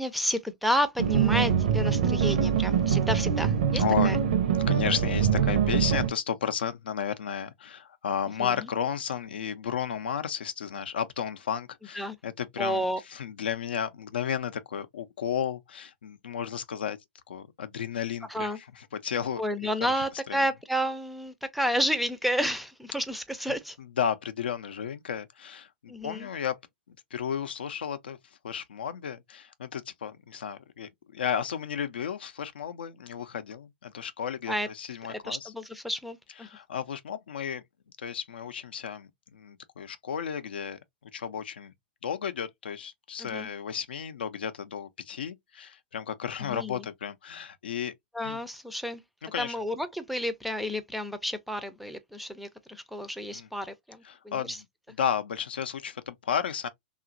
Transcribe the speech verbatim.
Всегда поднимает тебе настроение, прям всегда-всегда. Есть Ой, такая? конечно, есть такая песня, это стопроцентно, наверное, а, Мгм. Марк Ронсон и Бруно Марс, если ты знаешь, Uptown Funk. Да. Это прям О, для меня мгновенно такой укол, м, можно сказать, такой адреналин прям ага. по телу Ой, и ну хорошее она такая настроение. прям, такая живенькая, можно сказать. Да, определенно живенькая. М, Мгм. Помню, я п- впервые услышал это в флешмобе. Ну, это типа, не знаю, я, я особо не любил флешмобы, не выходил. Это в школе А где-то эт седьмой это что класс. был за флешмоб? Ага. А флешмоб мы, то есть мы учимся м, такой школе, где учеба очень долго идет, то есть с Мгм. э, восьми до где-то до пяти, прям как Мгм. работа прям. И, Да, слушай, ну, а там конечно, уроки были прям или прям вообще пары были? Потому что в некоторых школах же есть м, пары прям, как в а, университетах. да, в большинстве случаев это пары,